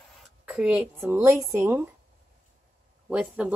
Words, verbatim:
create some lacing with the